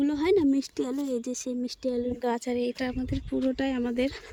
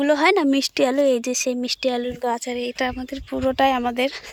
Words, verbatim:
এগুলো হয় না মিষ্টি আলু, এই যে সেই মিষ্টি আলুর গাছ। আর এটা আমাদের পুরোটাই আমাদের